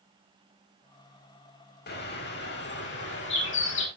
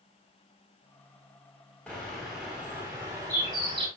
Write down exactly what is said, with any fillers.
(no speech)